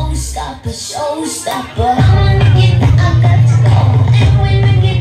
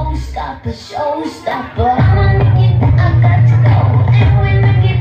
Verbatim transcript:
Showstopper, showstopper.